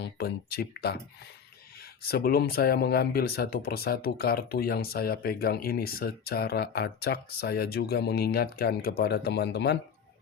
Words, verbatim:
Pencipta. Sebelum saya mengambil satu persatu kartu yang saya pegang ini secara acak, saya juga mengingatkan kepada teman-teman